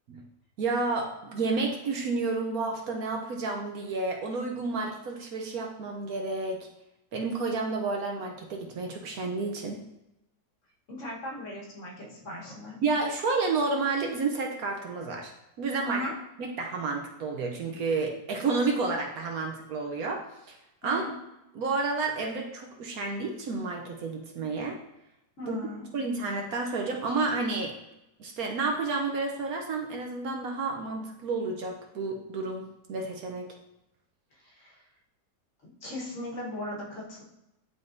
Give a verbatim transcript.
Ya yemek düşünüyorum bu hafta ne yapacağım diye. Ona uygun market alışverişi yapmam gerek. Benim kocam da bu aralar markete gitmeye çok üşendiği için. İnternetten mi veriyorsun market siparişini? Ya şöyle normalde bizim set kartımız var. Bu yüzden Hı market hı. gitmek daha mantıklı oluyor. Çünkü ekonomik olarak daha mantıklı oluyor. Ama bu aralar evde çok üşendiği için markete gitmeye. Bu Hmm. full internetten söyleyeceğim ama hani işte ne yapacağımı göre söylersem en azından daha mantıklı olacak bu durum ve seçenek. Kesinlikle bu arada katılıyorum.